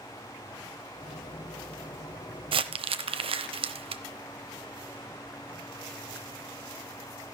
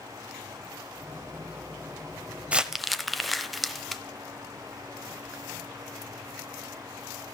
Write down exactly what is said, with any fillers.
(no speech)